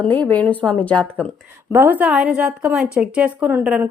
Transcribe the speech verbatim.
వేణుస్వామి జాతకం. బహుశా ఆయన జాతకం ఆయన చెక్ చేసుకుని ఉంటారు.